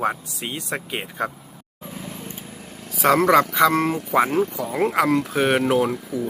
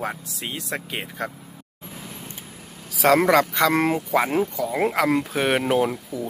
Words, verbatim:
จังหวัดศรีสะเกษครับสำหรับคำขวัญของอำเภอโนนคู